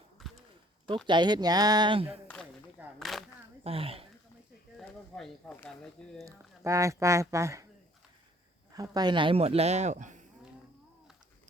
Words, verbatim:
ตกใจเฮ็ดหยังไปไปไปไปเข้าไปไหนหมดแล้ว